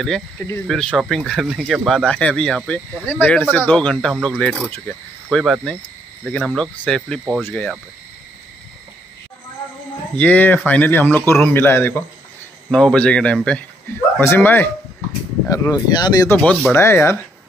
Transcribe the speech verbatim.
लिए फिर शॉपिंग करने के बाद आए अभी यहाँ पे डेढ़ से दो घंटा हम लोग लेट हो चुके हैं। कोई बात नहीं, लेकिन हम लोग सेफली पहुँच गए यहाँ पे। ये फाइनली हम लोग को रूम मिला है, देखो नौ बजे के टाइम पे। वसीम भाई यार, यार ये तो बहुत बड़ा है यार,